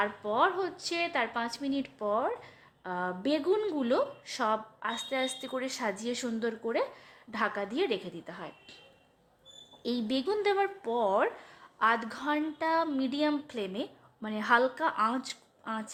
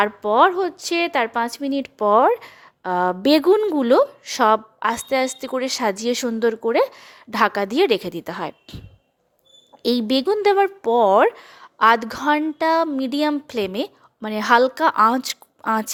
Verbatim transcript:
তারপর হচ্ছে তার পাঁচ মিনিট পর বেগুনগুলো সব আস্তে আস্তে করে সাজিয়ে সুন্দর করে ঢাকা দিয়ে রেখে দিতে হয়। এই বেগুন দেওয়ার পর আধ ঘন্টা মিডিয়াম ফ্লেমে মানে হালকা আঁচ আঁচ